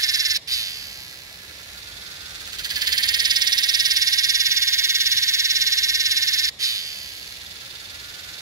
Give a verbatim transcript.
(no speech)